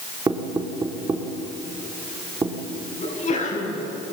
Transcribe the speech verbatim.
(no speech)